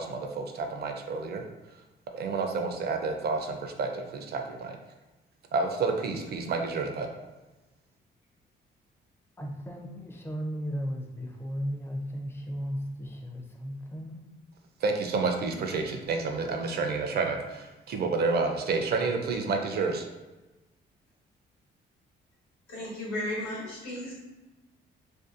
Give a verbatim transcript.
Some other folks tapping mics earlier. Anyone else that wants to add their thoughts and perspective, please tap your mic. Uh, let's go to Peace. Peace, mic is yours, bud. I think Sharmila was before me. I think she wants to share something. Thank you so much, Peace. Appreciate you. Thanks. I'm, I'm Miss Sharnita. I try to keep up with everybody on the stage. Sharnita, please, mic is yours. Thank you very much, Peace.